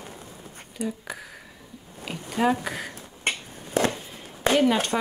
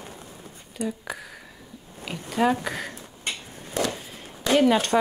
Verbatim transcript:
Tak i tak. Jedna czwarta